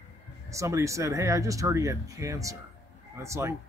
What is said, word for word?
somebody said, hey, I just heard he had cancer. And it's like,